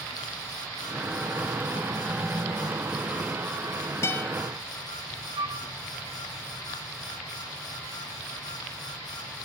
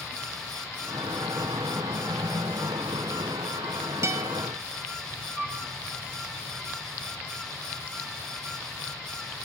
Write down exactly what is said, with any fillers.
(no speech)